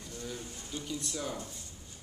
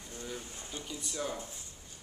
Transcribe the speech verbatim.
До кінця